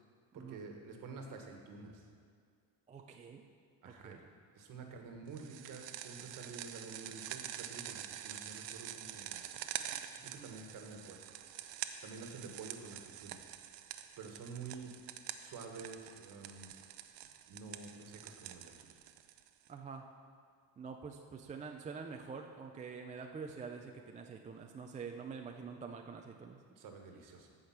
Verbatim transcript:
porque les ponen hasta aceitunas. Ok. Ajá. Okay. Es una carne muy rica, siempre está bien algo muy rico, está muy rico, no me acuerdo cómo se llama. Creo que también es carne de puerco. También lo hacen de pollo con aceitunas. Pero son muy suaves, um, no, no secos como el de aquí. Ajá. No, pues, pues suenan, suenan mejor, aunque me da curiosidad ese que tiene aceitunas. No sé, no me imagino un tamal con aceitunas. Sabe delicioso.